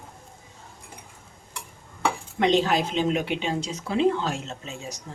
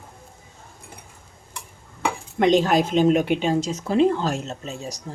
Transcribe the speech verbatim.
మళ్ళీ high ఫ్లేమ్లోకి turn చేసుకొని oil apply చేస్తున్నాను.